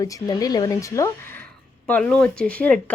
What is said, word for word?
వచ్చిందండి. లెవెన్ ఇంచ్లో పళ్ళు వచ్చేసి రెడ్